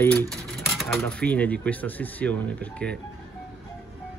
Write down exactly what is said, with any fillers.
alla fine di questa sessione, perché